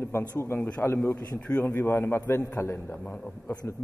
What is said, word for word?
Man Zugang durch alle möglichen Türen wie bei einem Adventkalender. Man öffnet